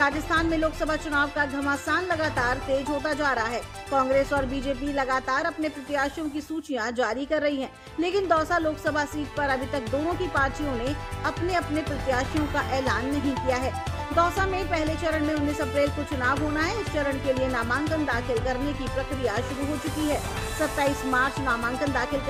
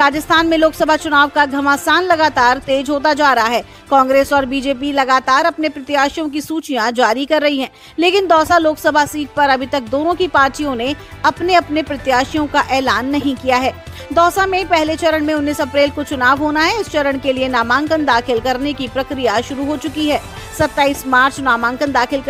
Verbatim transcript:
राजस्थान में लोकसभा चुनाव का घमासान लगातार तेज होता जा रहा है। कांग्रेस और बीजेपी लगातार अपने प्रत्याशियों की सूचियां जारी कर रही हैं, लेकिन दौसा लोकसभा सीट पर अभी तक दोनों की पार्टियों ने अपने अपने प्रत्याशियों का ऐलान नहीं किया है। दौसा में पहले चरण में उन्नीस अप्रैल को चुनाव होना है। इस चरण के लिए नामांकन दाखिल करने की प्रक्रिया शुरू हो चुकी है। सत्ताईस मार्च नामांकन दाखिल